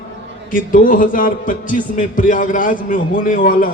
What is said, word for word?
कि दो हज़ार पच्चीस में प्रयागराज में होने वाला